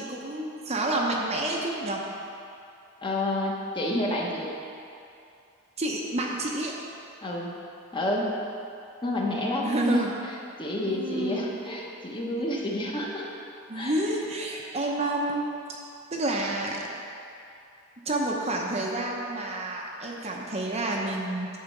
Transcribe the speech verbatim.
cũng khá là mạnh mẽ chứ nhỉ? Ờ, chị hay bạn chị? Chị, bạn chị ấy. Ừ, ừ, nó mạnh mẽ lắm. Chị thì chị chị yêu đuối là chị đó. Em um, tức là trong một khoảng thời gian mà em cảm thấy là mình